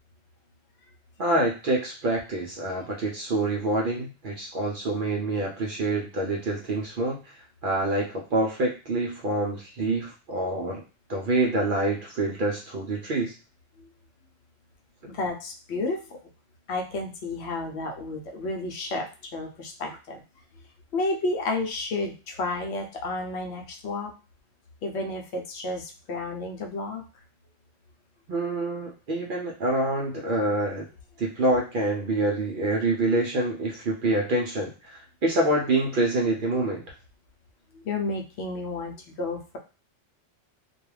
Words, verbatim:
Ah, it takes practice, uh, but it's so rewarding. It's also made me appreciate the little things more, uh, like a perfectly formed leaf or the way the light filters through the trees. That's beautiful. I can see how that would really shift your perspective. Maybe I should try it on my next walk, even if it's just grounding the block. Hmm, even around uh, the plot can be a, re- a revelation if you pay attention. It's about being present in the moment. You're making me want to go for